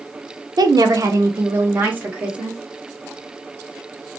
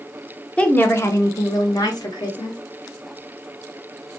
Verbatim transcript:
They've never had anything really nice for Christmas.